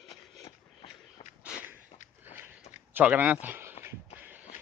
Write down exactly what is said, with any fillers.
Ciao granata.